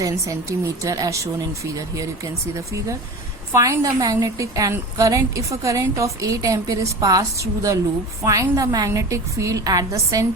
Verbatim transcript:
ten centimeter as shown in figure. Here you can see the figure. Find the magnetic and current. If a current of eight ampere is passed through the loop, find the magnetic field at the center